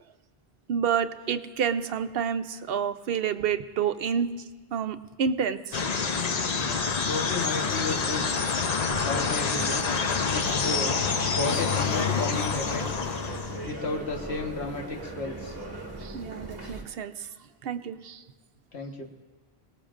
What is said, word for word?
but it can sometimes uh, feel a bit too in, um, intense. Totally might be a good alternative if you got a sunlight falling effect without the same dramatic swells. Yeah, that makes sense. Thank you. Thank you.